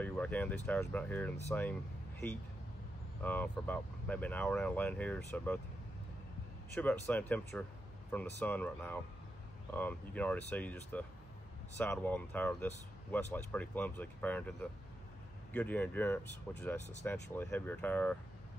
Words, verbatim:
I can. These tires about here in the same heat uh, for about maybe an hour now laying here, so both should be about the same temperature from the sun right now. Um, you can already see just the sidewall on the tire of this Westlake's pretty flimsy compared to the Goodyear Endurance, which is a substantially heavier tire.